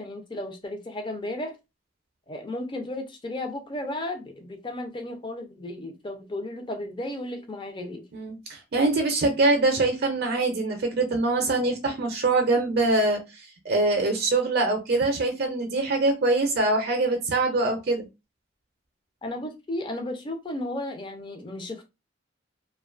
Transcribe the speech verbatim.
يعني انت لو اشتريتي حاجه امبارح ممكن تروحي تشتريها بكره بقى بثمن تاني خالص. طب تقولي له طب ازاي، يقول لك معايا غالي. مم. يعني انت بتشجعي ده، شايفة ان عادي ان فكرة ان هو مثلا يفتح مشروع جنب آه، الشغل او كده، شايفة ان دي حاجة كويسة او حاجة بتساعده او كده؟ انا بصي انا بشوف ان هو يعني مش